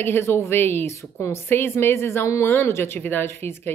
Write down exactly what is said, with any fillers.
resolver isso com seis meses a um ano de atividade física